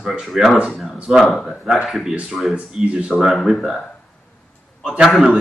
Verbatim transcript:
virtual reality now as well. That, that could be a story that's easier to learn with that. Oh, definitely.